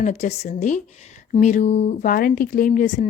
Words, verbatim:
వచ్చేస్తుంది. మీరు warranty claim చేసిన